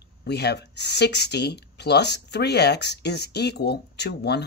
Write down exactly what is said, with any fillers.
we have sixty plus three x is equal to one